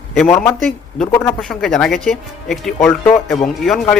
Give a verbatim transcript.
এই মর্মান্তিক দুর্ঘটনা প্রসঙ্গে জানা গেছে, একটি অল্টো এবং ইয়ন গাড়ি